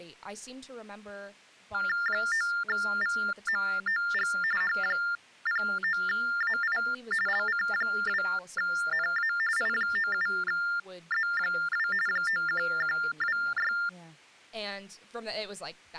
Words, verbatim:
I seem to remember Bonnie Chris was on the team at the time, Jason Hackett, Emily Gee, I, I believe as well. Definitely David Allison was there. So many people who would kind of influence me later and I didn't even know. Yeah. And from the, it was like,